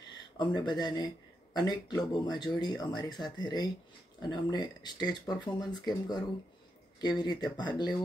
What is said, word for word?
અમને બધાને અનેક ક્લબોમાં જોડી અમારી સાથે રહી અને અમને સ્ટેજ પરફોર્મન્સ કેમ કરવું, કેવી રીતે ભાગ લેવો,